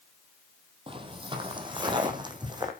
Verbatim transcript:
(no speech)